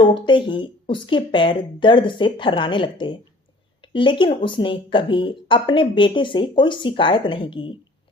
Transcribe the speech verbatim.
तोड़ते ही उसके पैर दर्द से थर्राने लगते, लेकिन उसने कभी अपने बेटे से कोई शिकायत नहीं की।